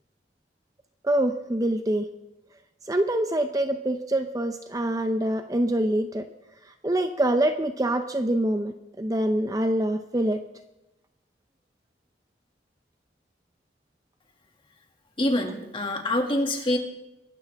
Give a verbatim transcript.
Oh, guilty. Sometimes I take a picture first and uh, enjoy later. Like, uh, let me capture the moment, then I'll uh, feel it. Even uh, outings feel